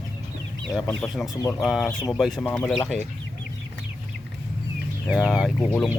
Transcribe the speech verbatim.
Kaya pantas lang sum uh, sumabay sa mga malalaki. Kaya ikukulong